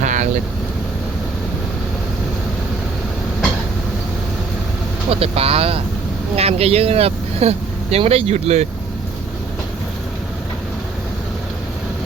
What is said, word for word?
ทางเลยโอ้แต่ป๋างานก็เยอะนะครับ ยังไม่ได้หยุดเลย